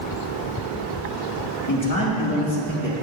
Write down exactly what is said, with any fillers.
Die Zahl der